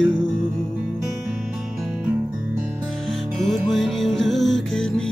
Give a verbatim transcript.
you. But when you look at me